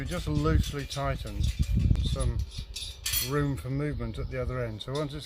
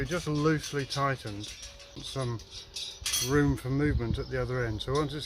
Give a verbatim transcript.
We just loosely tightened some room for movement at the other end. So once it's